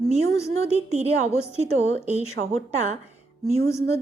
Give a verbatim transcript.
muse নদীর তীরে অবস্থিত এই শহরটা মিউজ নদী